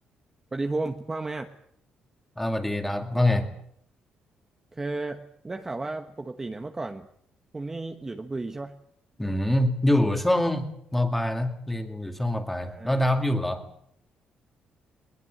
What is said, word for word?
สวัสดีภูมิว่างไหมอ่ะอ่าสวัสดีนะครับว่าไงคือได้ข่าวว่าปกติเนี่ยเมื่อก่อนภูมินี่อยู่ลพบุรีใช่ป่ะอืมอยู่ช่วงมปลายนะเรียนอยู่ช่วงมปลายแล้วดับอยู่เหรอ